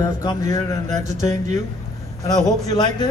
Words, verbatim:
I've come here and entertained you, and I hope you liked it.